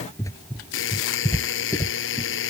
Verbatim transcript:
(no speech)